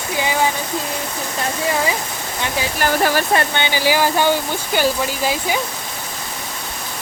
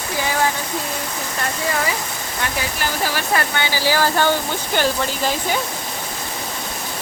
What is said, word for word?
આવ્યા નથી, ચિંતા છે હવે, કારણ કે એટલા બધા વરસાદમાં એને લેવા જવું મુશ્કેલ પડી જાય છે.